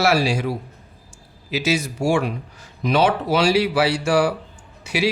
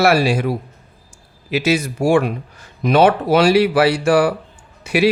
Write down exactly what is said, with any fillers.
Jawaharlal Nehru. It is borne not only by the theory